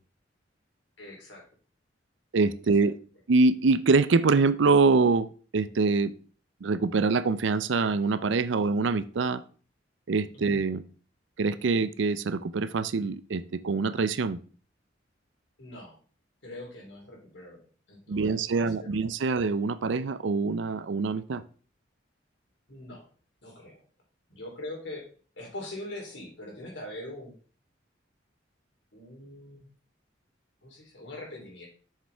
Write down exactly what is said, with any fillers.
Este, ¿y y crees que, por ejemplo, este, recuperar la confianza en una pareja o en una amistad, este, crees que que se recupere fácil, este, con una traición? Bien sea bien sea de una pareja o una o una amistad.